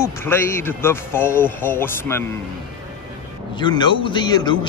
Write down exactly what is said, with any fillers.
Who played the Four Horsemen? You know the illusion.